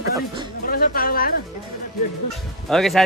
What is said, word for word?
Oke, saya